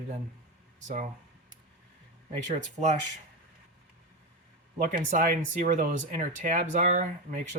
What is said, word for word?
in. So make sure it's flush. Look inside and see where those inner tabs are. Make sure